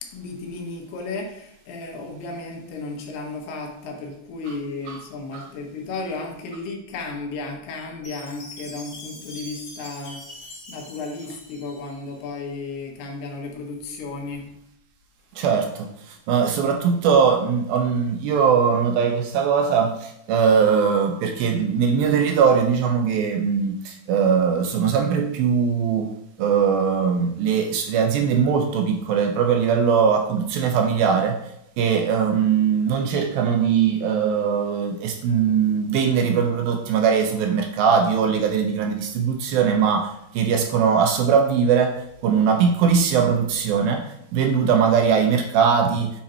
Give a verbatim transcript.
vitivinicole eh, ovviamente non ce l'hanno fatta, per cui insomma il territorio anche lì cambia, cambia anche da un punto di vista naturalistico quando poi cambiano le produzioni. Certo, ma soprattutto io notai questa cosa eh, perché nel mio territorio diciamo che eh, sono sempre più eh, le, le aziende molto piccole, proprio a livello a conduzione familiare, che ehm, non cercano di eh, es- vendere i propri prodotti magari ai supermercati o alle catene di grande distribuzione, ma che riescono a sopravvivere con una piccolissima produzione venduta magari ai mercati